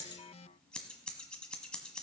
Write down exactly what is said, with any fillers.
(no speech)